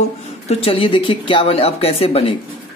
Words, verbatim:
तो चलिए देखिए क्या बने, अब कैसे बनेगी।